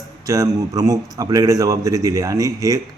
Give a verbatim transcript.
च्या प्रमुख आपल्याकडे जबाबदारी दिली आणि हे